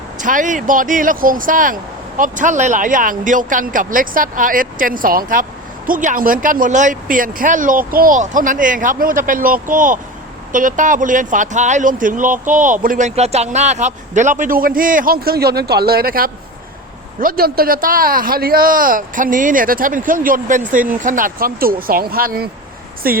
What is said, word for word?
ใช้บอดี้และโครงสร้างออปชั่นหลายๆอย่างเดียวกันกับ Lexus อาร์ เอส Gen สองครับทุกอย่างเหมือนกันหมดเลยเปลี่ยนแค่โลโก้เท่านั้นเองครับไม่ว่าจะเป็นโลโก้ Toyota บริเวณฝาท้ายรวมถึงโลโก้บริเวณกระจังหน้าครับเดี๋ยวเราไปดูกันที่ห้องเครื่องยนต์กันก่อนเลยนะครับรถยนต์ Toyota Harrier คันนี้เนี่ยจะใช้เป็นเครื่องยนต์เบนซินขนาดความจุ สองพันสี่